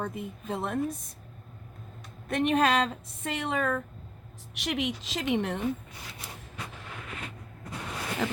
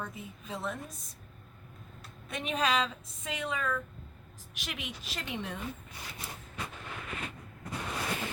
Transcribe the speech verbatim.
are the villains. Then you have Sailor Chibi Chibi Moon.